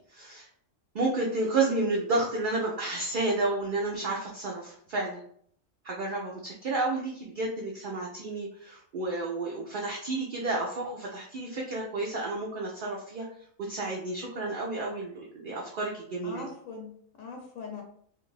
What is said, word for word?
ممكن تنقذني من الضغط اللي أنا بابقى حاساه ده، وإن أنا مش عارفة أتصرّف، فعلًا هاجرّبها. متشكرة أوي ليكِ بجد إنِّك سمعتيني و و وفتحتِ لي كده آفاق، وفتحتِ لي فكرة كويسة أنا ممكن أتصرّف فيها وتساعدني. شكرًا أوي، أوي ل لأفكارِك الجميلة دي. عفوًا، عفوًا.